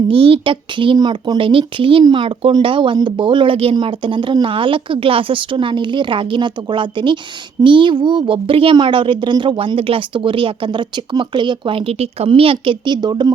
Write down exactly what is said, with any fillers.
ನೀಟಾಗಿ clean ಮಾಡ್ಕೊಂಡೇನಿ. Clean ಮಾಡ್ಕೊಂಡ ಒಂದು ಬೌಲ್ ಒಳಗೆ ಏನು ಮಾಡ್ತೇನೆ ಅಂದ್ರೆ ನಾಲ್ಕು ಗ್ಲಾಸಷ್ಟು ನಾನಿಲ್ಲಿ ರಾಗಿನ ತೊಗೊಳತ್ತೀನಿ. ನೀವು ಒಬ್ಬರಿಗೆ ಮಾಡೋರಿದ್ರಂದ್ರೆ ಒಂದು ಗ್ಲಾಸ್ ತೊಗೋರಿ, ಯಾಕಂದ್ರೆ ಚಿಕ್ಕ ಮಕ್ಕಳಿಗೆ ಕ್ವಾಂಟಿಟಿ ಕಮ್ಮಿ ಆಕೈತಿ. ದೊಡ್ಡ